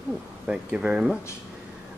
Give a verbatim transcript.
Thank you very much.